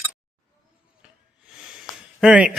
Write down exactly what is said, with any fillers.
All right,